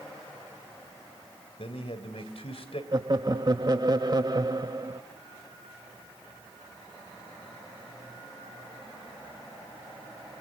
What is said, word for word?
Then he had to make two steps.